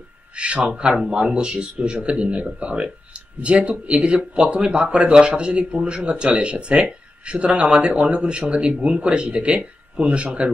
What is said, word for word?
সংখ্যার মান বসিয়ে স্থূল সংখ্যা নির্ণয় করতে হবে। যেহেতু একে যে প্রথমে ভাগ করে দেওয়ার সাথে সাথে পূর্ণ সংখ্যা চলে এসেছে, সুতরাং আমাদের অন্য কোনো সংখ্যা দিয়ে গুণ করে সেটাকে পূর্ণ সংখ্যার